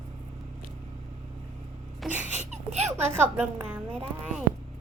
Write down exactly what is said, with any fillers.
มาขับลงน้ำไม่ได้